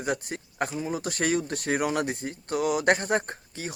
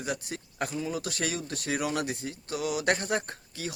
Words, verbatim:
যাচ্ছি এখন মূলত সেই উদ্দেশ্যে রওনা দিছি। তো দেখা যাক কি